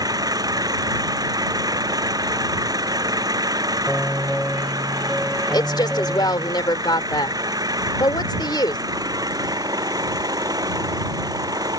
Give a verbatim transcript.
It's just as well he never got that. But what's the use?